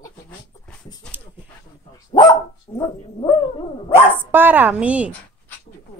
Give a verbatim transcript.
Es para mí.